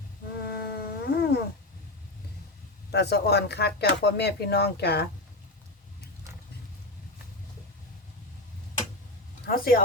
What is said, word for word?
ตาสะอ่อนคักจ้ะพ่อแม่พี่น้องจ้ะเขาเสีย